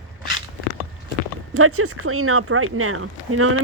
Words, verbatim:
let's just clean up right now. You know what I mean?